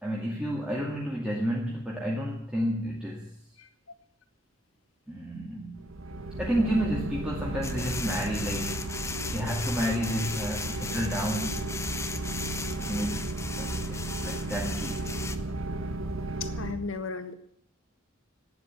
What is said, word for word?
I mean, if you, I don't mean to be judgmental, but I don't think it is. Mm, I think you know, just people sometimes they just marry like they have to marry this, uh, to settle down. You know, like that. I have never